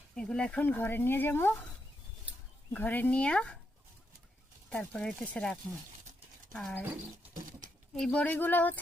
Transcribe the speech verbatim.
এগুলো এখন ঘরে নিয়ে যাবো, ঘরে নিয়ে তারপরে হইতেছে রাখবো। আর এই বড়িগুলো হচ্ছে